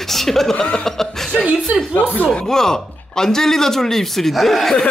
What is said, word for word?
시연아. 시연 입술이 부었어. 뭐야? 안젤리나 졸리 입술인데?